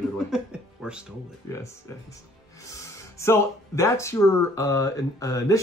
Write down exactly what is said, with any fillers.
Or stole it. Yes. Thanks. So that's your uh, in, uh, initial